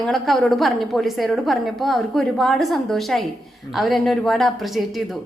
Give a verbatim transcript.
ഞങ്ങളൊക്കെ അവരോട് പറഞ്ഞു, പോലീസുകാരോട് പറഞ്ഞപ്പോൾ അവർക്ക് ഒരുപാട് സന്തോഷമായി. അവരെന്നെ ഒരുപാട് അപ്രിഷിയേറ്റ് ചെയ്തു.